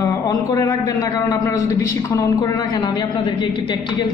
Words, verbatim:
on করে রাখবেন না, কারণ আপনারা যদি বেশিক্ষণ অন করে রাখেন, আমি আপনাদেরকে একটি প্র্যাকটিক্যাল